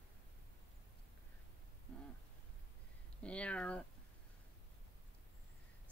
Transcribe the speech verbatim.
Yeah.